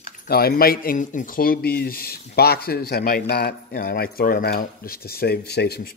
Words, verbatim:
Now I might in include these boxes, I might not, you know, I might throw them out just to save save some